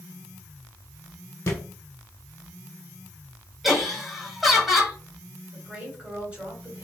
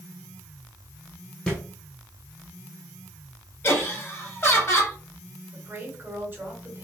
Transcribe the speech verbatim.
The brave girl dropped the